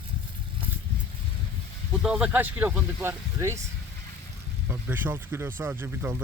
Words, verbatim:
Bu dalda kaç kilo fındık var reis? beş altı kilo sadece bir dalda